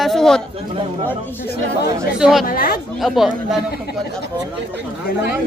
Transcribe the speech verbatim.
Suhot. Suhot. Opo.